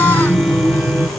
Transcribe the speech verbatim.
(no speech)